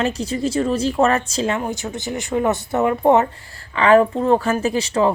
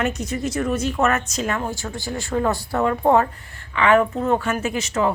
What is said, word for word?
মানে কিছু কিছু রোজই করাচ্ছিলাম ওই ছোটো ছেলে শরীর অসুস্থ হওয়ার পর, আর পুরো ওখান থেকে স্টপ